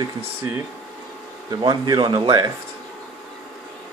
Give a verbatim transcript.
You can see the one here on the left